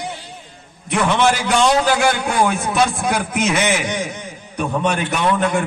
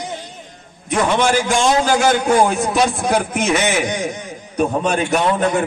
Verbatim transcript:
जो हमारे गांव नगर को स्पर्श करती है, तो हमारे गांव नगर